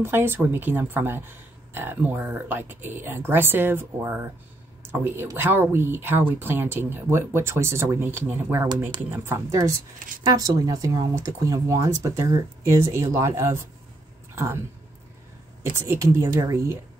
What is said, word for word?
place? Are we making them from a, a more like a, aggressive, or are we, how are we, how are we planting? What, what choices are we making, and where are we making them from? There's absolutely nothing wrong with the Queen of Wands, but there is a lot of, um, it's, it can be a very